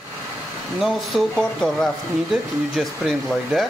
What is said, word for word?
No support or raft needed, you just print like that.